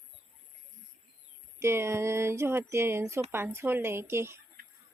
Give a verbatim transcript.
tiền cho tiền số bán số lấy kì